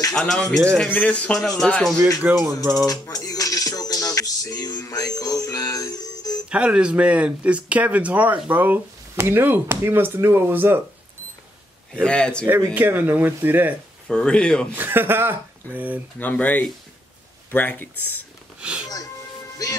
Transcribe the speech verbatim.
I know I'm gonna be yes. ten minutes one of live. It's gonna be a good one, bro. My ego just stroking up. You say you might go blind. How did this man? It's Kevin's heart, bro. He knew. He must have knew what was up. He every, had to. Every man. Kevin that went through that. For real. Man. Number eight. Brackets.